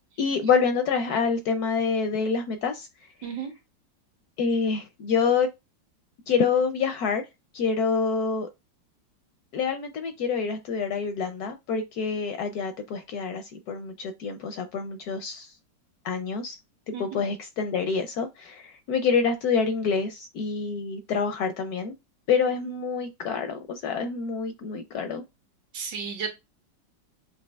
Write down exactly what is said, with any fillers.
Y volviendo otra vez al tema de, de las metas, Ujú. eh, yo quiero viajar, quiero, legalmente me quiero ir a estudiar a Irlanda porque allá te puedes quedar así por mucho tiempo, o sea, por muchos años, tipo Ujú. puedes extender y eso. Me quiero ir a estudiar inglés y trabajar también, pero es muy caro, o sea, es muy, muy caro. Sí, yo